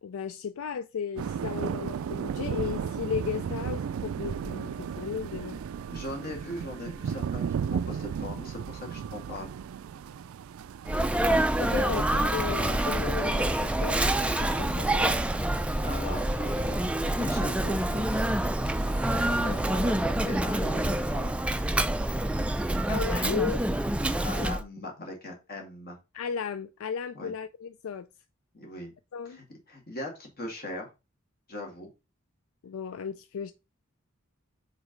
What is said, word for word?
Ben, je sais pas, c'est si ça rentre dans notre budget et si les guest house, on peut de... J'en ai vu, j'en ai vu certains qui proposaient pas, c'est pour ça que je t'en parle. Avec un M. Alam, Alam oui. Conakry Resort. Oui. Attends. Il est un petit peu cher, j'avoue. Bon, un petit peu.